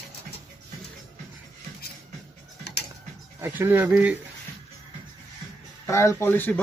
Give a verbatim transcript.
actually अभी tyre policy